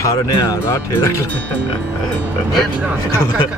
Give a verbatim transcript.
爬了那样，然后腿上。